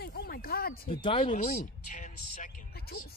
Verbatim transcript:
Oh my God. The diamond ring. ten seconds. I don't